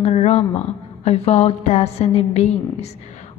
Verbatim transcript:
panorama of all destiny beings